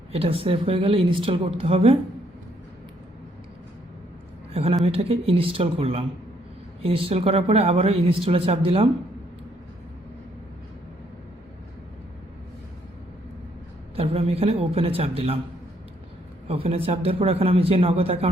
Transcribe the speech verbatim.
এটা সেভ হয়ে গেলে ইনস্টল করতে হবে। এখন আমি এটাকে ইনস্টল করলাম। ইনস্টল করার পরে আবারও ইনস্টলে চাপ দিলাম। তারপর আমি এখানে ওপেনে চাপ দিলাম। ওপেনে চাপ দেওয়ার পর এখন আমি যে নগদ অ্যাকাউন্ট